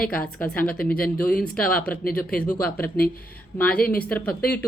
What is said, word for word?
नाही का आजकाल सांगा तुम्ही, ज्यांनी जो इन्स्टा वापरत नाही, जो फेसबुक वापरत नाही. माझे मिस्टर फक्त यूट्यूब